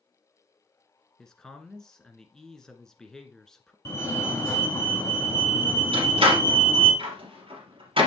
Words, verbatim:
His calmness and the ease of his behavior surprised